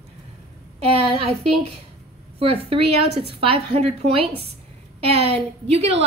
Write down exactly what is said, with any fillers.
And I think for a three ounce, it's five hundred points. And you get a lot